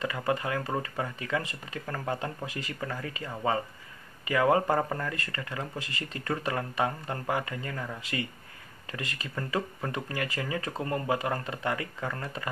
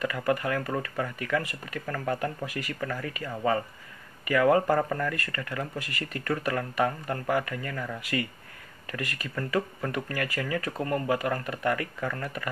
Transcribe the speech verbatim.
Terdapat hal yang perlu diperhatikan seperti penempatan posisi penari di awal. Di awal, para penari sudah dalam posisi tidur terlentang tanpa adanya narasi. Dari segi bentuk, bentuk penyajiannya cukup membuat orang tertarik karena terdapat